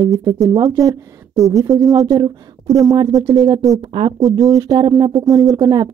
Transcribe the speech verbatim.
वीस vaccine voucher. तो वीस वैक्सीन वाउचर पूरे मार्च भर चलेगा। तो आपको जो स्टार अपना पोकेमॉन इवॉल्व करना है